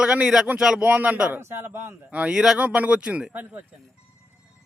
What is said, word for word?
కానీ ఈ రకం చాలా బాగుంది అంటారు. చాలా బాగుంది. ఈ రకం పనికొచ్చింది. పనికొచ్చింది.